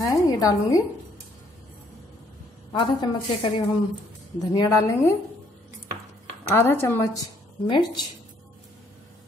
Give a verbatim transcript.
है ये डालूंगी। आधा चम्मच के करीब हम धनिया डालेंगे, आधा चम्मच मिर्च,